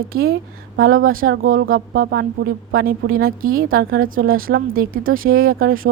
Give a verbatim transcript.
কি ভালোবাসার গোলগাপ্পা পানপুরি পানিপুরি না কি তার ঘরে চলে আসলাম। দেখতে তো সেই আকারে